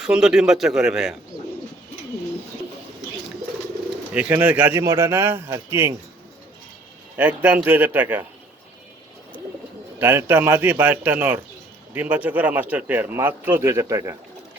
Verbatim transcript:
সুন্দর ডিম বাচ্চা করে ভাইয়া। এখানে গাজী মডার্না আর কিং একদম দুই হাজার টাকা। ডানেরটা মাদি বাইরটা নর, ডিম বাচ্চা করা মাস্টার পেয়ার, মাত্র দুই হাজার টাকা।